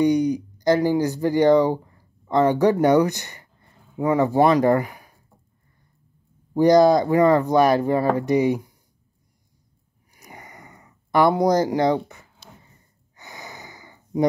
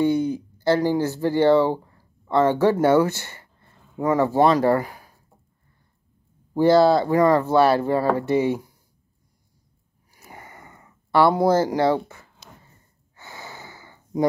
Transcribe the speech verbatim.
Be ending this video on a good note. We don't have Wander. We uh we don't have Lad. We don't have a D. Omelet, nope.